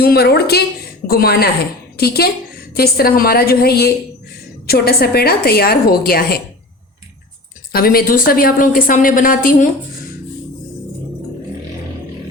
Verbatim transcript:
यूं मरोड़ के घुमाना है, ठीक है। तो इस तरह हमारा जो है ये छोटा सा पेड़ा तैयार हो गया है। अभी मैं दूसरा भी आप लोगों के सामने बनाती हूँ।